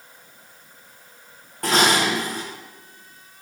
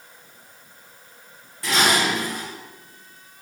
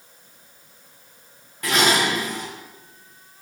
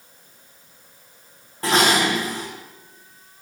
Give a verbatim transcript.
(no speech)